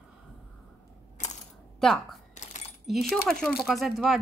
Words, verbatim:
Так, еще хочу вам показать два